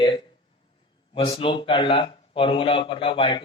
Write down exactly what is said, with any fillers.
मग slope काढला, formula वापरला वाय to